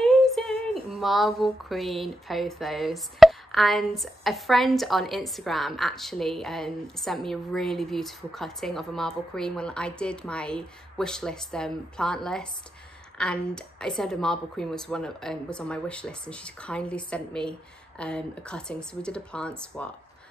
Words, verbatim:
amazing marble queen pothos. And a friend on Instagram actually um, sent me a really beautiful cutting of a marble queen when I did my wish list um, plant list, and I said a marble queen was one of um, was on my wish list, and she kindly sent me um, a cutting. So we did a plant swap,